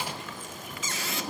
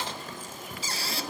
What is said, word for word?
(no speech)